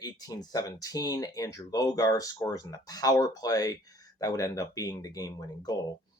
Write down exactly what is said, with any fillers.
eighteen seventeen, Andrew Logar scores in the power play. That would end up being the game-winning goal.